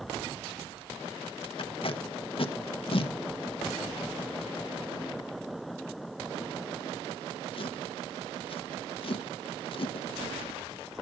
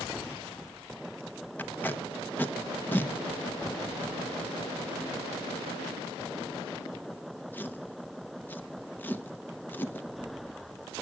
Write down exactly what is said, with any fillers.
(no speech)